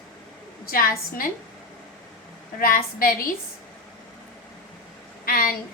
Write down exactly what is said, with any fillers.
jasmine, raspberries and